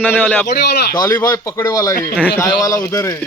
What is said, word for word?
वाले आप डॉली भाई पकड़े वाला ये, चाय वाला उधर है।